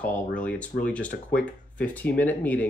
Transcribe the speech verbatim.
call, really. It's really just a quick fifteen minute meeting